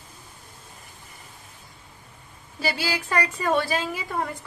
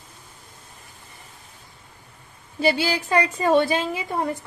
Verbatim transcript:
जब ये एक साइड से हो जाएंगे तो हम इसको